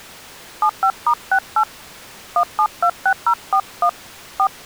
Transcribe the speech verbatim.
(no speech)